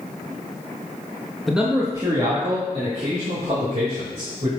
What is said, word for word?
The number of periodical and occasional publications would